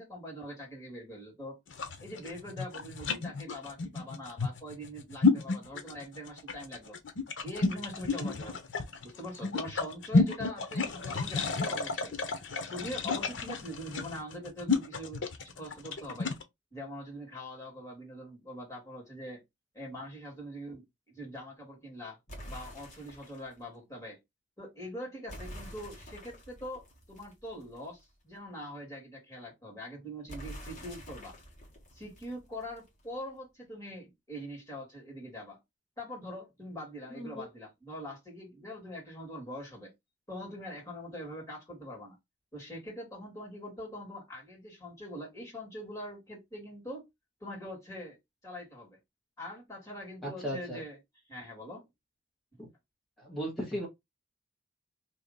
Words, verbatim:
Company তোমাকে চাকরি থেকে বের করে দিল। তো এই যে বের করে দেওয়ার পর তুমি নতুন চাকরি পাবা কি পাবা না, বা কয়দিন লাগবে বাবা, ধরো তোমার এক দেড় মাস টাইম লাগলো, এই এক দেড় মাস তুমি জমা করো, বুঝতে পারছো? তোমার সঞ্চয় যেটা আছে তুমি অবশ্যই ঠিক আছে, তুমি জীবনে আনন্দ পেতে কিছু খরচ করতে হবে। যেমন হচ্ছে তুমি খাওয়া দাওয়া করবা, বিনোদন করবা, তারপর হচ্ছে যে মানসিক স্বাস্থ্য নিজেকে কিছু জামা কাপড় কিনলা, বা অর্থনীতি সচল রাখবা, ভোক্তা ব্যয়, তো এগুলো ঠিক আছে। কিন্তু সেক্ষেত্রে তো তোমার তো লস যেন না হয়ে যায়, এটা খেয়াল রাখতে হবে। আগে তুমি হচ্ছে নিজেকে সিকিউর করবা, সিকিউর করার পর হচ্ছে তুমি এই জিনিসটা হচ্ছে এদিকে যাবা। তারপর ধরো তুমি বাদ দিলাম, এগুলো বাদ দিলাম, ধরো লাস্টে কি ধরো তুমি একটা সময় তোমার বয়স হবে, তখন তুমি আর এখনের মতো এভাবে কাজ করতে পারবা না। তো সেক্ষেত্রে তখন তোমার কি করতে হবে, তখন তোমার আগের যে সঞ্চয়গুলো, এই সঞ্চয়গুলোর ক্ষেত্রে কিন্তু তোমাকে হচ্ছে চালাইতে হবে। আর তাছাড়া কিন্তু হচ্ছে যে হ্যাঁ হ্যাঁ বলো। বলতেছি